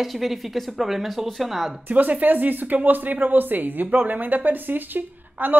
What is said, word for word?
e verifica se o problema é solucionado. Se você fez isso que eu mostrei para vocês e o problema ainda persiste, a